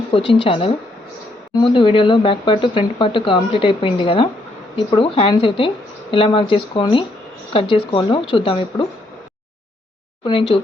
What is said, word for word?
Coaching channel. ముందు వీడియోలో back part front part complete అయిపోయింది కదా. ఇప్పుడు హ్యాండ్స్ అయితే ఎలా మార్క్ చేసుకొని కట్ చేసుకోవాలో చూద్దాం. ఇప్పుడు ఇప్పుడు నేను చూ